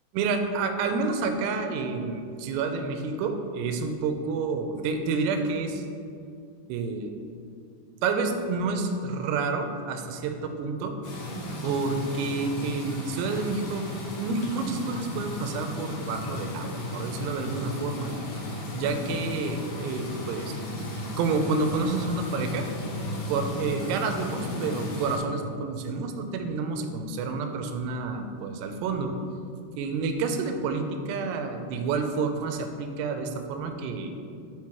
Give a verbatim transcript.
Mira, a- al menos acá en Ciudad de México es un poco, te, te diría que es, eh, tal vez no es raro hasta cierto punto, porque en Ciudad de México mu- muchas cosas pueden pasar por debajo del agua, por decirlo de alguna forma, ya que, eh, pues, como cuando conoces una pareja, por eh, caras vemos, pero corazones no conocemos, no terminamos de conocer a una persona, pues, al fondo. En el caso de política, de igual forma se aplica de esta forma que